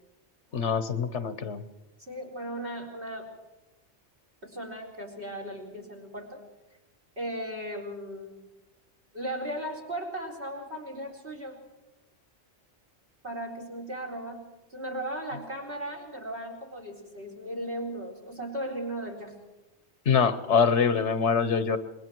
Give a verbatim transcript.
No, eso nunca me creo. Sí, bueno, una, una persona que hacía la limpieza en el cuarto, eh, le abría las puertas a un familiar suyo para que se metiera a robar. Entonces me robaron la cámara y me robaron como dieciséis mil euros, o sea, todo el dinero del cajero. No, horrible, me muero yo llorando.